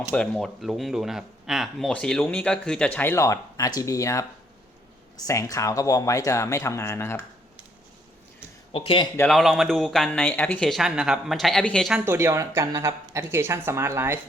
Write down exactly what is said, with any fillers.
ลองเปิดโหมดลุ้งดูนะครับอ่ะโหมดสีลุ้งนี่ก็คือจะใช้หลอด อาร์ จี บี นะครับแสงขาวกับวอร์มไว้จะไม่ทำงานนะครับโอเคเดี๋ยวเราลองมาดูกันในแอปพลิเคชันนะครับมันใช้แอปพลิเคชันตัวเดียวกันนะครับแอปพลิเคชัน Smart Life